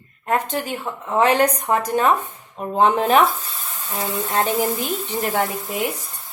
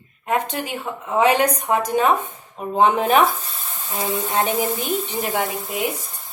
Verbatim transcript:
After the oil is hot enough or warm enough, I'm adding in the ginger garlic paste.